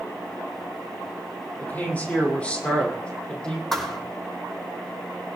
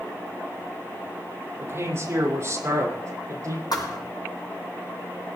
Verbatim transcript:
The pains here were starlit, a deep